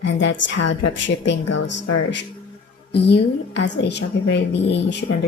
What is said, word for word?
And that's how dropshipping goes, or you as a Shopify V A, you should understand